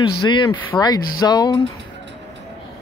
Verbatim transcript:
Museum Fright Zone.